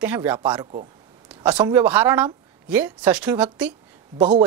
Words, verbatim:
हैं व्यापार को। असम व्यवहाराणाम ये षष्ठी विभक्ति बहुवचन